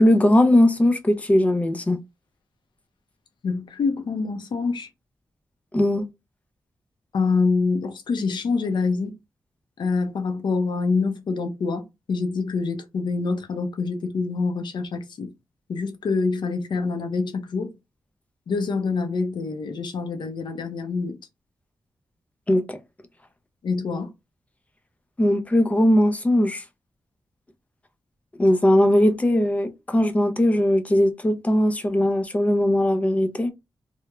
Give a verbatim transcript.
Plus grand mensonge que tu aies jamais dit. Le plus grand mensonge, Mm. euh, lorsque j'ai changé d'avis euh, par rapport à une offre d'emploi, et j'ai dit que j'ai trouvé une autre alors que j'étais toujours en recherche active. Juste qu'il fallait faire la navette chaque jour, deux heures de navette et j'ai changé d'avis à la dernière minute. Ok. Et toi? Mon plus gros mensonge. Enfin, la vérité, euh, quand je mentais, je, je disais tout le temps sur la, sur le moment la vérité.